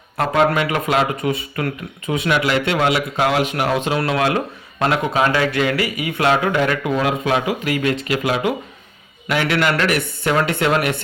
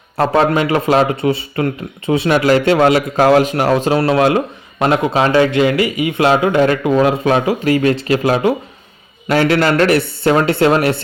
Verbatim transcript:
అపార్ట్మెంట్లో ఫ్లాట్ చూస్తు చూసినట్లయితే వాళ్ళకి కావాల్సిన అవసరం ఉన్న వాళ్ళు మనకు కాంటాక్ట్ చేయండి. ఈ flat direct owner flat, three BHK flat, nineteen hundred yes seventy seven yes